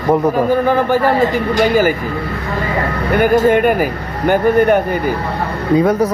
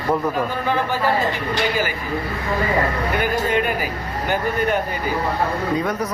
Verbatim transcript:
বলতো তো নিভেল তো